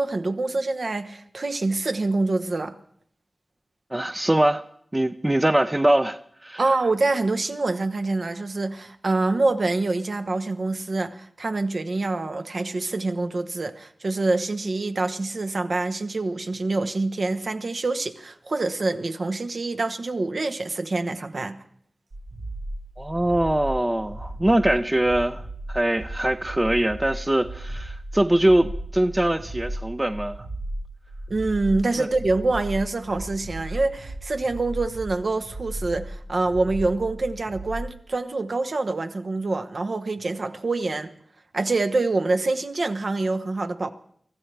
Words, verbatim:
很多公司现在推行四天工作制了。啊，是吗？你你在哪听到了？哦，我在很多新闻上看见了，就是呃，墨尔本有一家保险公司，他们决定要采取四天工作制，就是星期一到星期四上班，星期五、星期六、星期天三天休息，或者是你从星期一到星期五任选四天来上班。哦，那感觉还还可以啊，但是这不就增加了企业成本吗？嗯，但是对那员工而言是好事情啊，因为四天工作制能够促使呃我们员工更加的关专注、高效的完成工作，然后可以减少拖延，而且对于我们的身心健康也有很好的保。